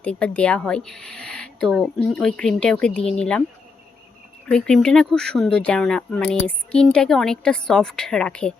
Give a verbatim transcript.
প্রত্যেকবার দেওয়া হয়। তো ওই ক্রিমটা ওকে দিয়ে নিলাম। ওই ক্রিমটা না খুব সুন্দর, জানো না, মানে স্কিনটাকে অনেকটা সফট রাখে।